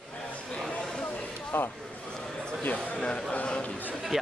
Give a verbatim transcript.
Ah, yeah, no, uh, yeah.